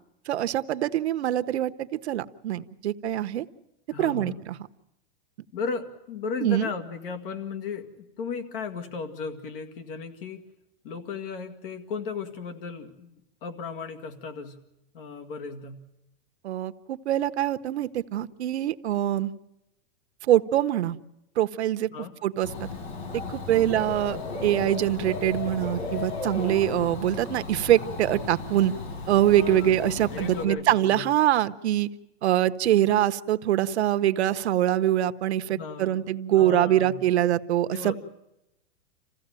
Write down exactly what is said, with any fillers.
तर अशा पद्धतीने मला तरी वाटतं, की चला नाही जे काही आहे ते हां. प्रामाणिक राहा. बरं, बरेचदा हं. काय होतं की आपण म्हणजे तुम्ही काय गोष्ट ऑब्झर्व्ह केली आहे, की ज्याने की लोकं जे आहेत ते कोणत्या गोष्टीबद्दल अप्रामाणिक असतातच अ, बरेचदा? अ, खूप वेळेला काय होतं माहिती आहे का, की अ, फोटो म्हणा, प्रोफाईल जे फ हां. फोटो असतात, ते खूप वेळेला एआय जनरेटेड म्हणा किंवा चांगले अ, बोलतात ना इफेक्ट अ, टाकून अ, वेगवेगळे अशा फिल्टर्स पद्धतीने वगैरे चांगलं टाकून. हां, की अ, चेहरा असतो थोडासा वेगळा सावळा-बिवळा पण इफेक्ट हां, करून ते गोरा-बिरा हां. केला जातो. ते असं होतं.